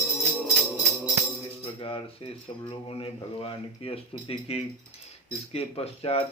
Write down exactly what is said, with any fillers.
इस प्रकार से सब लोगों ने भगवान की स्तुति की। इसके पश्चात